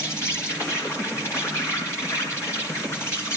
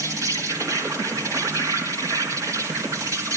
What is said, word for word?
(no speech)